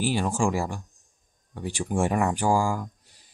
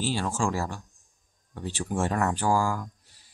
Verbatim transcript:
nghĩ là nó không được đẹp đâu, bởi vì chụp người nó làm cho